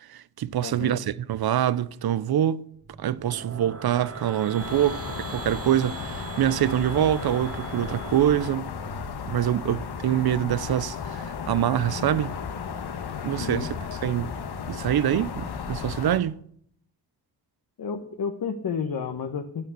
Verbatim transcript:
que possa vir a Uhum. ser renovado, que então eu vou, aí eu posso voltar, ficar lá mais um pouco, qualquer coisa, me aceitam de volta, ou eu procuro outra coisa, mas eu, eu tenho medo dessas amarras, sabe? E você, você Uhum. pensa em sair daí, da sua cidade? Eu, eu pensei já, mas assim,